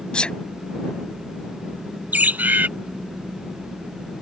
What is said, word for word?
(no speech)